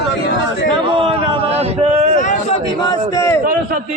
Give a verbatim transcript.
नमो नमस्ते सरस्वती नमस्ते सरस्वती